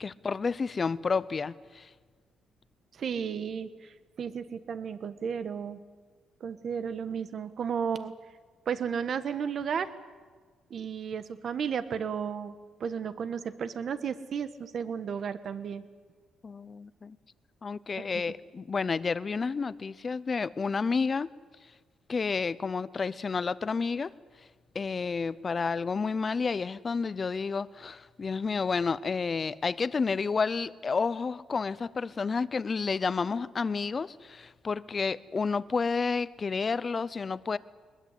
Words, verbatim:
que es por decisión propia. Sí, sí, sí, sí, también considero, considero lo mismo. Como, pues uno nace en un lugar y es su familia, pero pues uno conoce personas y es, sí es su segundo hogar también. Oh, Aunque, eh, bueno, ayer vi unas noticias de una amiga que como traicionó a la otra amiga eh, para algo muy mal y ahí es donde yo digo, Dios mío, bueno, eh, hay que tener igual ojos con esas personas que le llamamos amigos porque uno puede quererlos y uno puede